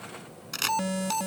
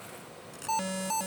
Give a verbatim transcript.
(no speech)